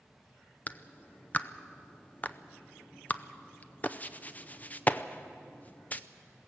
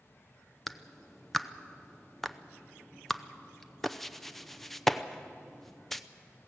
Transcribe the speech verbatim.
(no speech)